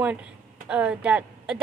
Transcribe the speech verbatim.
one uh, that